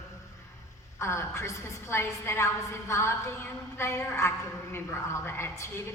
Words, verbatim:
uh, Christmas plays that I was involved in there. I can remember all the activities.